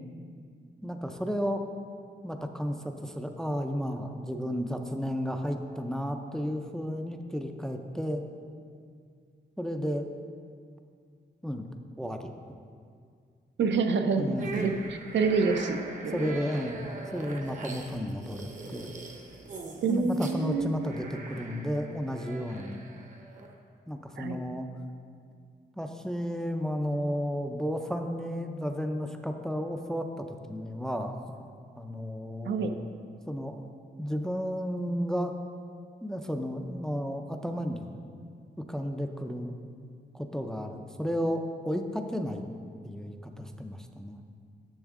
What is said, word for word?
なんかそれをまた観察する。ああ、今自分雑念が入ったなというふうに切り替えて、それで、うん、終わり。うそん、れ、それでよし。それで、それでまた元に戻るっていう。で、またそのうちまた出てくるんで、同じように。なんかそはい。の、私もあの、坊さんに座禅の仕方を教わった時には、あの、はい。その自分が、その、の頭に浮かんでくることがある。それを追いかけないっていう言い方してましたね。